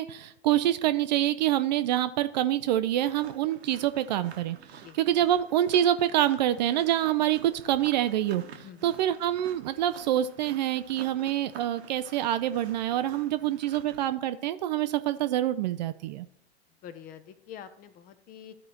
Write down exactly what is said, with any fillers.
कोशिश करनी चाहिए कि हमने जहाँ पर कमी छोड़ी है, हम उन चीज़ों पे काम करें। जी। क्योंकि जब हम उन चीज़ों पे काम करते हैं ना, जहाँ हमारी कुछ कमी रह गई हो, हुँ, तो फिर हम मतलब सोचते हैं कि हमें अ, कैसे आगे बढ़ना है, और हम जब उन चीज़ों पे काम करते हैं, तो हमें सफलता ज़रूर मिल जाती है। बढ़िया। देखिए, आपने बहुत ही